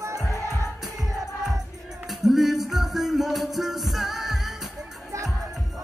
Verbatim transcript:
Leaves nothing more to say.